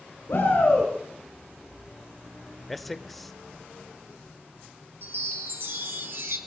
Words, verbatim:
Essex.